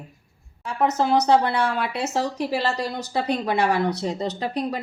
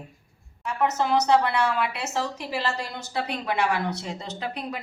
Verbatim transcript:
પાપડ સમોસા બનાવવા માટે સૌથી પહેલાં તો એનું સ્ટફિંગ બનાવવાનું છે. તો સ્ટફિંગ